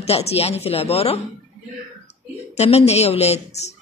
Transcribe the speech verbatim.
تأتي يعني في العبارة. تمني ايه يا ولاد؟